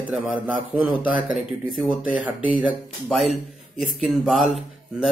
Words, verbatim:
हमारा नाखून होता है, कनेक्टिव टिश्यू होते हैं, हड्डी, रक्त, बाइल, स्किन, बाल,